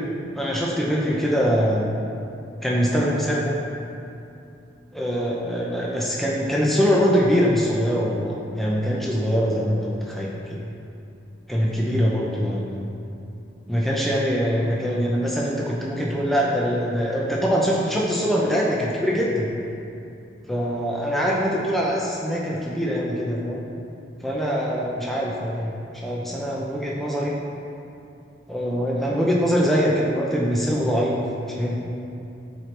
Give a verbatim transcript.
انا شفت فيديو كده كان مستخدم سيرفو. آه، بس كان كانت السولار برضه كبيره مش صغيره والله، يعني ما كانتش صغيره زي ما انت متخيل كده، كانت كبيره برضه يعني. ما كانش يعني ما كان يعني مثلا انت كنت ممكن تقول لا ده ال- انت طبعا شفت شفت السولار بتاعتنا كانت كبيره جدا. فانا عارف ان انت بتقول على اساس ان هي كانت كبيره يعني كده، فاهم؟ فانا مش عارف يعني مش عارف، بس انا من وجهه نظري، آه، انا من وجهه نظري زيك كده، قلت ان السيرفو ضعيف، فاهم؟